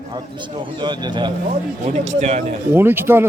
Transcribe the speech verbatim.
altmış dokuz lira. on iki tane. on iki tane